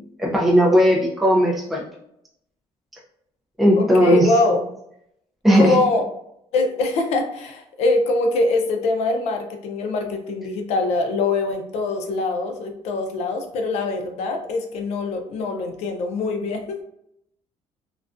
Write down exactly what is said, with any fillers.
eh, página web, e-commerce, bueno. Ok, Entonces, wow. Como, eh, eh, como que este tema del marketing, el marketing digital, eh, lo veo en todos lados, en todos lados, pero la verdad es que no lo, no lo entiendo muy bien.